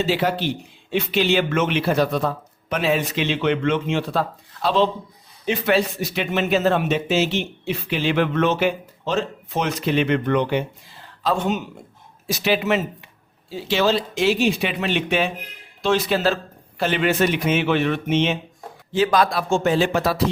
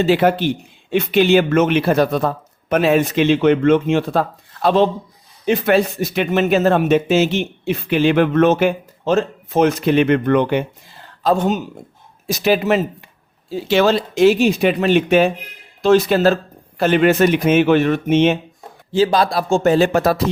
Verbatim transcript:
देखा कि इफ के लिए ब्लॉक लिखा जाता था पर एल्स के लिए कोई ब्लॉक नहीं होता था। अब अब इफ एल्स स्टेटमेंट के अंदर हम देखते हैं कि इफ के लिए भी ब्लॉक है और फॉल्स के लिए भी ब्लॉक है। अब हम स्टेटमेंट केवल एक ही स्टेटमेंट लिखते हैं तो इसके अंदर कैलिब्रेशन लिखने की कोई ज़रूरत नहीं है। ये बात आपको पहले पता थी।